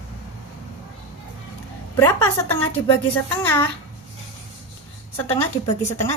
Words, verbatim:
Berapa setengah dibagi setengah? Setengah dibagi setengah